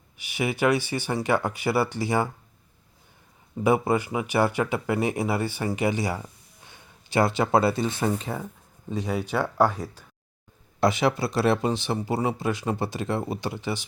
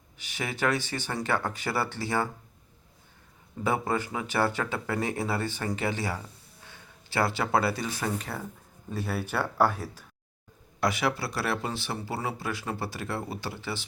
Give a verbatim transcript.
शेहेचाळीस ही संख्या अक्षरात लिहा. ड प्रश्न, चारच्या टप्प्याने येणारी संख्या लिहा. चारच्या पाड्यातील संख्या लिहायच्या आहेत. अशा प्रकारे आपण संपूर्ण प्रश्नपत्रिका उत्तराच्या